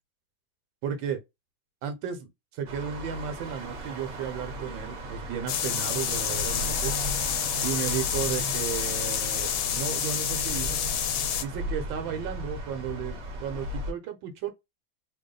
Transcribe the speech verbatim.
Porque antes se quedó un día más en la noche y yo fui a hablar con él, pues bien apenado verdaderamente, y me dijo de que, no, yo no sé qué dijo, dice que estaba bailando cuando le, cuando quitó el capuchón,